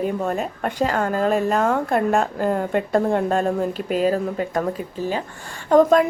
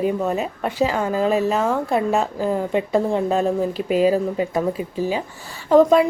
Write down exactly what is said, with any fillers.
കാര്യം പോലെ. പക്ഷേ ആനകളെല്ലാം കണ്ട പെട്ടെന്ന് കണ്ടാലൊന്നും എനിക്ക് പേരൊന്നും പെട്ടെന്ന് കിട്ടില്ല. അപ്പോൾ പണ്ട്